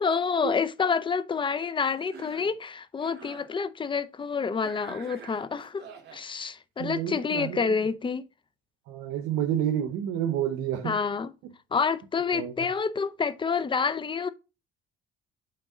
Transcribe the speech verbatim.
ओह! इसका मतलब तुम्हारी नानी थोड़ी वो थी मतलब चुगलखोर वाला वो था। मतलब नहीं चुगली कर नानी रही थी। हाँ, ऐसी मज़े ले रही होगी मैंने बोल दिया। हाँ, और तुम इतने हाँ। हो तुम पेट्रोल डाल दिए हो